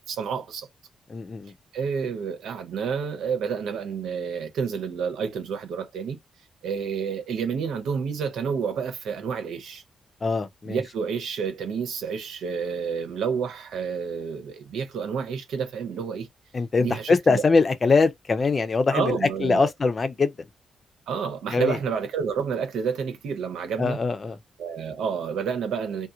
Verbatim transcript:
صنعاء بالضبط. إمم، إمم، إمم. آآ قعدنا آآ بدأنا بقى ن تنزل ال الitems واحد ورا التاني. آآ اليابانيين عندهم ميزة تنوُّع بقى في أنواع العيش. آه، ماشي. بياكلوا عيش تميس، عيش ملوّح، بياكلوا أنواع عيش كده فاهم، اللي هو إيه، أنت أنت ليها حفظت شكل بقى. أسامي الأكلات كمان، يعني واضح إن آه، الأكل ما أثّر معاك جدًا. آه، ما إحنا بقى جميل. إحنا بعد كده جرّبنا الأكل ده تاني كتير لمّا آه، عجبنا. آه، آه. آآ آه، بدأنا بقى ن